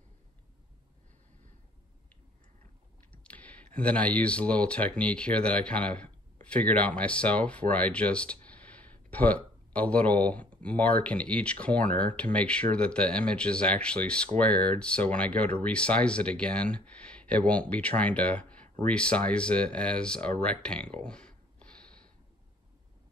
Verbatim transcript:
And then I use a little technique here that I kind of figured out myself, where I just put a little mark in each corner to make sure that the image is actually squared, so when I go to resize it again, it won't be trying to resize it as a rectangle.